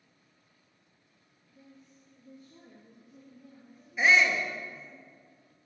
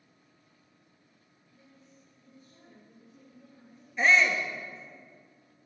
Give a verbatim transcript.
Hey!